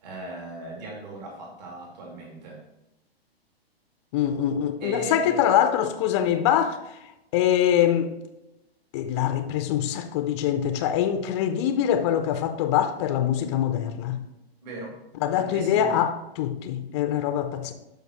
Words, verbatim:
ehm, di allora fatta attualmente. Mh, mh, mh. Ma sai che tra E l'altro, scusami, Bach, ehm, eh, l'ha ripreso un sacco di gente, cioè è incredibile quello che ha fatto Bach per la musica moderna. Vero? Ha dato Eh idea sì, a tutti, è una roba pazzesca.